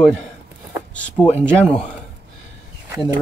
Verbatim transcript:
sport in general in the